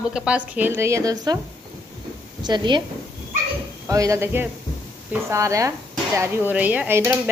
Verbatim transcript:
बाबू के पास खेल रही है दोस्तों। चलिए, और इधर देखिए पिसा रहा है, तैयारी हो रही है। इधर